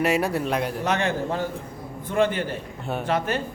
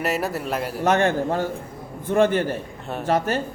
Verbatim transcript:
নেয় না দেন লাগায় দেয় লাগায় দেয় মানে জোড়া দিয়ে দেয় যাতে